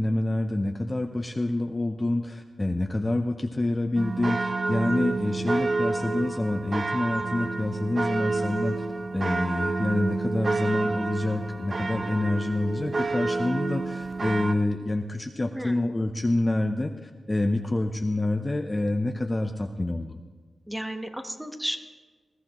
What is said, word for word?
Denemelerde ne kadar başarılı oldun, eee, ne kadar vakit ayırabildin? Yani, eee, şeyle kıyasladığın zaman, eğitim hayatınla kıyasladığın zaman senden, eee, yani, ne kadar zaman alacak, ne kadar enerjini alacak ve karşılığında, eee, yani, küçük yaptığın Hıı. o ölçümlerde, eee, mikro ölçümlerde, eee, ne kadar tatmin oldun? Yani, aslında ş